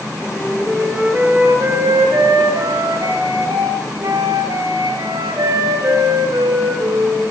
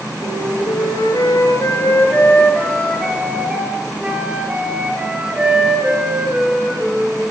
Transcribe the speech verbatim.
(no speech)